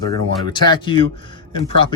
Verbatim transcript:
They're going to want to attack you and propagate